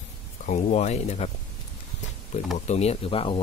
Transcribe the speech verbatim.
ของ voice นะครับเปิดหมวกตรงนี้หรือว่าเอา